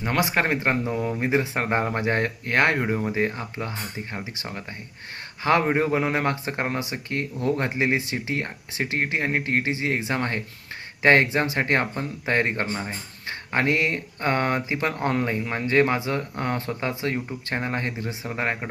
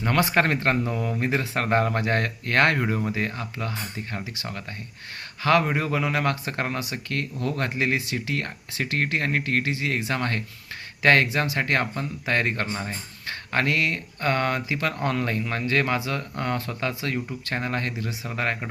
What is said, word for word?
नमस्कार मित्रांनो, मी धीरज सरदार. माझ्या या व्हिडिओमध्ये आपलं हार्दिक हार्दिक स्वागत आहे. हा व्हिडिओ बनवण्यामागचं कारण असं की हो घातलेली C T C T E T आणि T E T G exam आहे त्या एक्झामसाठी आपण तयारी करणार आहे आणि ती पण ऑनलाईन. म्हणजे माझं स्वतःचं यूट्यूब चॅनल आहे धीरज सरदार अकॅडमी.